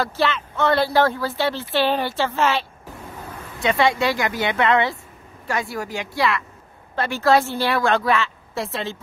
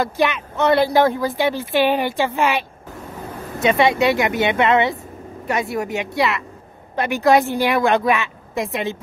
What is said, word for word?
Cat, all I know he was gonna be saying it, Jafet. Jafet then gonna be embarrassed because he would be a cat. But because he named Rugrat, they said he